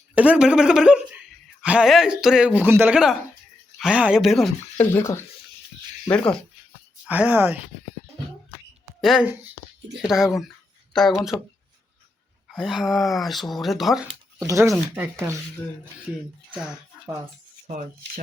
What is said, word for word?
এ বের বের বের বের কর হ্যাঁ এ তোরে ঘুম দিলে কেডা হায় হায় বের কর বের কর বের কর হায় হায় এই সে টাকা গুন টাকা গুন সব হায় হায় সোরে ধর ধরে গেছেন এক দুই তিন চার পাঁচ ছয়